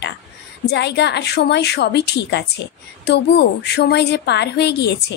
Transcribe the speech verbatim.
জায়গা আর সময় সবই ঠিক আছে, তবুও সময় যে পার হয়ে গিয়েছে